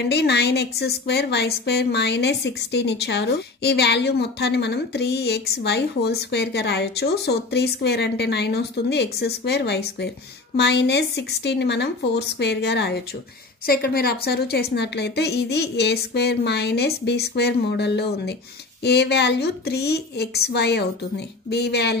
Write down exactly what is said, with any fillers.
అండి nine X square y square minus sixteen ఇచ్చారు. ఈ వాల్యూ మొత్తాన్ని మనం three X y whole square గా రాయొచ్చు. సో త్రీ స్క్వేర్ అంటే నైన్ వస్తుంది, X square y square minus sixteen ని మనం ఫోర్ స్క్వేర్ గా రాయొచ్చు. సో ఇక్కడ మీరు అబ్జర్వ్ చేసినట్లయితే ఇది ఏ స్క్వేర్ మైనస్ బి స్క్వేర్ మోడల్లో ఉంది. ఏ వాల్యూ త్రీ ఎక్స్ వై అవుతుంది, బి వాల్యూ